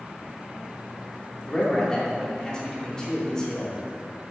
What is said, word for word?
The river at that point passed between two of these hills.